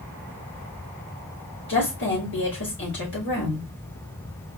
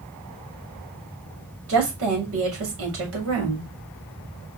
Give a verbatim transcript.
Just then Beatrice entered the room.